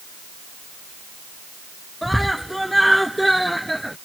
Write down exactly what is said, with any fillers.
Vai, astronauta!